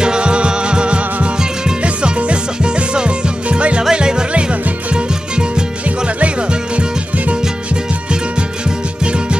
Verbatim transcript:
Eso, eso, eso. Baila, baila, Iber Leiva. Nicolás Leiva.